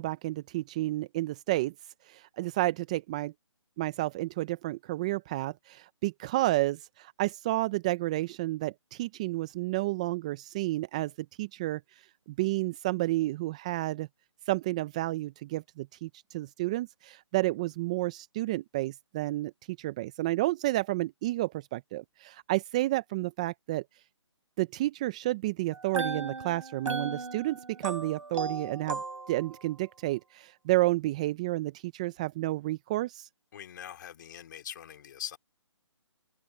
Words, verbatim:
back into teaching in the States. I decided to take my myself into a different career path because I saw the degradation that teaching was no longer seen as the teacher being somebody who had something of value to give to the teach to the students, that it was more student based than teacher based. And I don't say that from an ego perspective. I say that from the fact that the teacher should be the authority in the classroom, and when the students become the authority and have and can dictate their own behavior and the teachers have no recourse. We now have the inmates running the assignment.